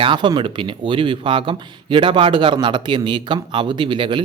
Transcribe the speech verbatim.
ലാഭമെടുപ്പിന് ഒരു വിഭാഗം ഇടപാടുകാർ നടത്തിയ നീക്കം അവധി വിലകളിൽ